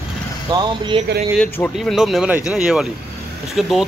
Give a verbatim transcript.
काम ये करेंगे, ये छोटी विंडो हमने बनाई थी ना ये वाली, इसके दो